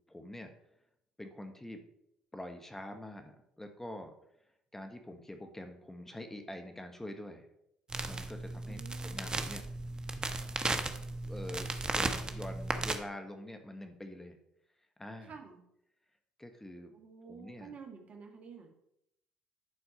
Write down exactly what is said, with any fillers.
ผมเนี่ยเป็นคนที่ปล่อยช้ามากแล้วก็การที่ผมเขียนโปรแกรมผมใช้เอไอในการช่วยด้วยมันก็จะทำให้ผลงานผมเนี่ยเอ่อหย่อนเวลาลงเนี่ยมาหนึ่งปีเลยอาค่ะก็คือโอ้โฮผมเนี่ย ก็นานเหมือนกันนะคะเนี่ย